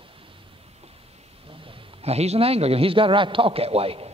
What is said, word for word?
Now, he's an Anglican. He's got a right to talk that way.